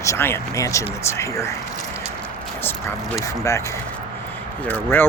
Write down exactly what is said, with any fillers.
giant mansion that's here. It's probably from back either a railroad